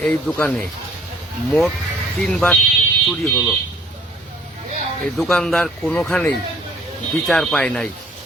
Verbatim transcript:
এই দোকানে মোট তিনবার চুরি হলো। এই দোকানদার কোনোখানেই বিচার পায় নাই।